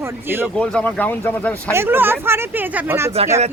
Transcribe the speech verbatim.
এগুলো গোল জামার গাউন জামা শাড়ি এগুলো অফারে পেয়ে যাবেন আজকে।